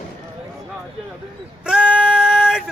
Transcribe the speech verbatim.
Friends!